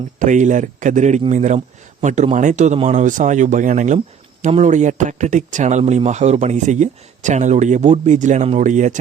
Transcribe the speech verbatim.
trailer, கதிரடிக்கும் இயந்திரம் மற்றும் அனைத்து விதமான விவசாய உபகரணங்களும் நம்மளுடைய டிராக்டர்டெக் சேனல் மூலியமாக விற்பனை செய்ய சேனலுடைய போட் பேஜில் நம்மளுடைய